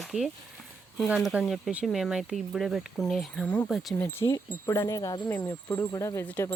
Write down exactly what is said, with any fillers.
మనకి. ఇంకా అందుకని చెప్పేసి మేమైతే ఇప్పుడే పెట్టుకునేసినాము పచ్చిమిర్చి. ఇప్పుడనే కాదు, మేము ఎప్పుడు కూడా వెజిటేబుల్